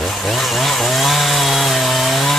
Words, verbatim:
(no speech)